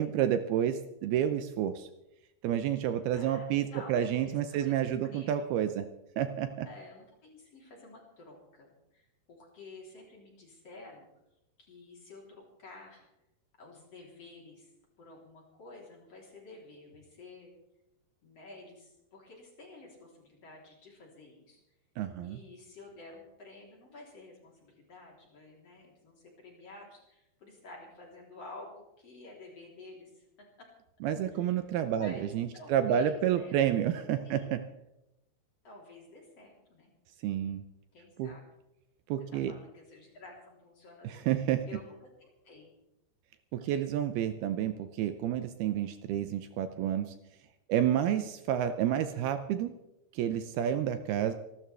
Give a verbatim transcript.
para depois ver o esforço. Então, a gente, eu vou trazer uma É, pizza pra então, gente, mas vocês me ajudam com tal sempre coisa. é, eu nunca pensei em fazer uma troca, porque sempre me disseram que se eu trocar os deveres por alguma coisa, não vai ser dever, vai ser, né, eles, porque eles têm a responsabilidade de fazer isso. Aham. E se eu der um prêmio, não vai ser responsabilidade, vai, né, eles vão ser premiados por estarem fazendo algo que é dever deles. Mas é como no trabalho, a Mas gente trabalha talvez, pelo é, prêmio. sim, talvez dê certo, né? Sim. Quem Por sabe? Você está falando porque que a sua geração funciona assim. Eu nunca tentei. porque eles vão ver também, porque como eles têm vinte e três, vinte e quatro anos, é mais fa é mais rápido que eles saiam da casa